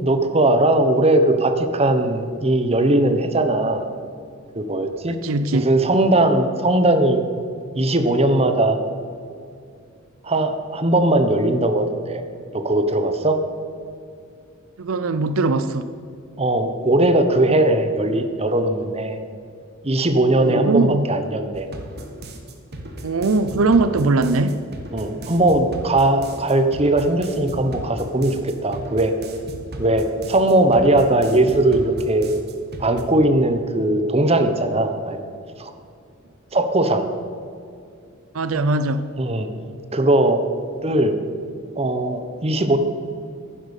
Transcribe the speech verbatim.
너 그거 알아? 올해 그 바티칸이 열리는 해잖아. 그 뭐였지? 그치, 무슨 그치. 성당, 성당이 이십오 년마다 하, 한 번만 열린다고 하던데. 너 그거 들어봤어? 그거는 못 들어봤어. 어, 올해가 그 해래. 열리, 열어놓는 해. 이십오 년에 한 오, 번밖에 안 연대. 오, 그런 것도 몰랐네. 응, 한번 가, 갈 기회가 생겼으니까 한번 가서 보면 좋겠다. 왜, 왜 성모 마리아가 예수를 이렇게 안고 있는 그 동상 있잖아. 아니, 석고상. 맞아, 맞아. 음, 그거를 어 이십오